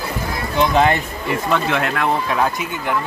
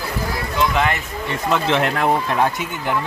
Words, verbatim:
तो गाइस इस वक्त जो है ना वो कराची की गर्मी